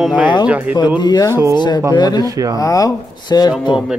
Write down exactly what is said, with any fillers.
Now, Podia, Saber, Al, certo.